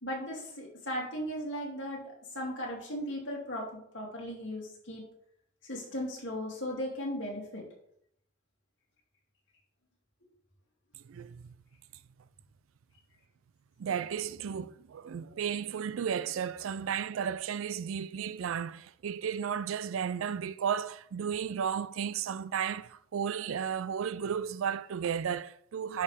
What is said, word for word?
But the s- sad thing is like that some corruption people prop- properly use keep system slow so they can benefit. That is true. Painful to accept. Sometimes corruption is deeply planned. It is not just random because doing wrong things. Sometimes whole uh, whole groups work together to hide